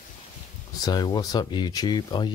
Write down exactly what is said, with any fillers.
So what's up YouTube? Are you